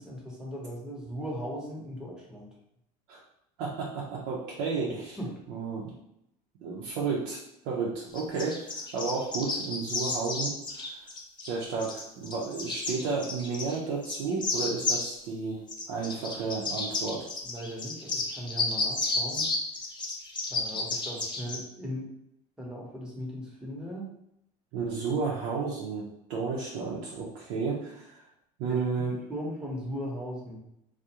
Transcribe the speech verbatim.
interessanterweise Surhausen in Deutschland. Okay. Verrückt, verrückt. Okay, aber auch gut in Surhausen. Sehr stark. Steht da mehr dazu oder ist das die einfache Antwort? Leider nicht, also ich kann gerne mal nachschauen, äh, ob ich das schnell im Verlauf des Meetings finde. Surhausen, Deutschland, okay. Der Turm von Surhausen.